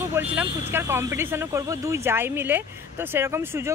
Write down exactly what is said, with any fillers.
বলছিলাম ফুচকার কম্পিটিশনও করব দুই যাই মিলে, তো সেরকম সুযোগ